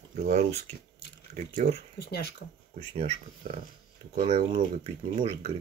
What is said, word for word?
Белорусский ликер. Вкусняшка. Вкусняшка, да. Только она его много пить не может, говорит.